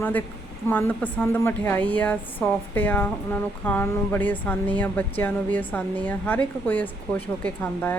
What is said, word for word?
ਉਹਨਾਂ ਦੇ ਮਨਪਸੰਦ ਮਠਿਆਈ ਆ, ਸੌਫਟ ਆ, ਉਹਨਾਂ ਨੂੰ ਖਾਣ ਨੂੰ ਬੜੀ ਆਸਾਨੀ ਆ, ਬੱਚਿਆਂ ਨੂੰ ਵੀ ਆਸਾਨੀ ਆ, ਹਰ ਇੱਕ ਕੋਈ ਖੁਸ਼ ਹੋ ਕੇ ਖਾਂਦਾ ਹੈ।